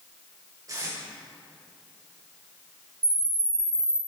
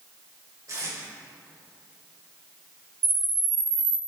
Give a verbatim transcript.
(no speech)